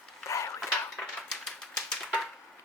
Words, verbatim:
There we go.